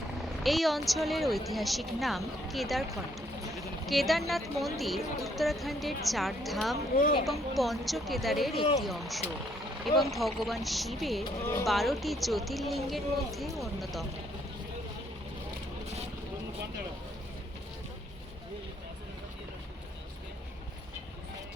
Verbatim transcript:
এই অঞ্চলের ঐতিহাসিক নাম কেদারখণ্ড। কেদারনাথ মন্দির উত্তরাখণ্ডের চার ধাম এবং পঞ্চ কেদারের একটি অংশ এবং ভগবান শিবের বারোটি জ্যোতির্লিঙ্গের মধ্যে অন্যতম।